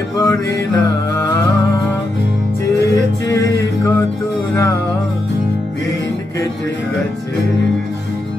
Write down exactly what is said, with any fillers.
পড়ে না চেয়ে চেয়ে কত না দিন কেটে গেছে।